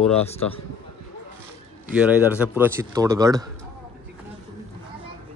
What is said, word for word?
वो रास्ता ये रहा, इधर से पूरा चित्तौड़गढ़।